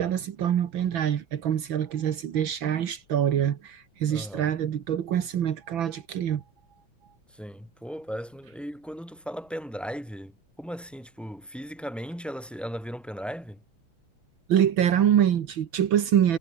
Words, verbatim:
ela se torna um pendrive. É como se ela quisesse deixar a história Aham. registrada de todo o conhecimento que ela adquiriu. Sim. Pô, parece muito. E quando tu fala pendrive, como assim? Tipo, fisicamente ela, se... ela vira um pendrive? Literalmente, tipo assim,